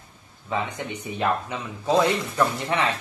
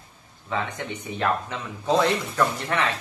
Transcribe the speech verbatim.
và nó sẽ bị xì dầu, nên mình cố ý mình trùm như thế này.